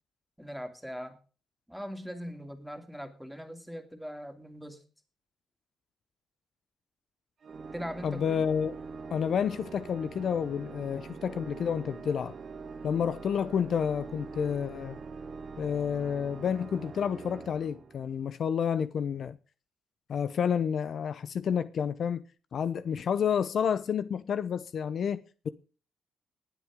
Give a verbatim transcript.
نلعب ساعة. اه مش لازم نبقى بنعرف نلعب كلنا، بس هي بتبقى بننبسط. تلعب انت طب كورة؟ آه، انا باين شفتك قبل كده وبال- آه، شفتك قبل كده وانت بتلعب. لما رحت لك وانت كنت آه، آه، باين كنت بتلعب واتفرجت عليك، كان ما شاء الله يعني. كن آه، فعلا آه، حسيت انك يعني فاهم. عند مش عاوز اوصلها سنة محترف، بس يعني ايه